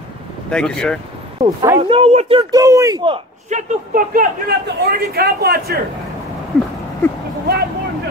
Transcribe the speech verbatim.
Thank Look you, here. sir. I know what they're doing! What? Shut the fuck up! You're not the Oregon cop watcher! There's a lot more than